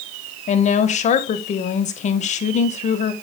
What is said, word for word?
and now sharper feelings came shooting through her